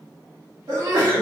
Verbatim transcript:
(no speech)